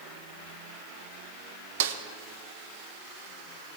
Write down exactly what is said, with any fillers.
(no speech)